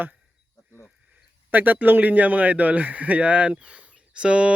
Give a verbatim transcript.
Tatlo. Tag tatlong linya mga idol. Ayan. So